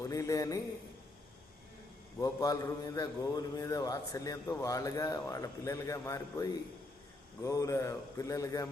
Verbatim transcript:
పోనీలేని గోపాలుల మీద గోవుల మీద వాత్సల్యంతో వాళ్ళుగా వాళ్ళ పిల్లలుగా మారిపోయి గోవుల పిల్లలుగా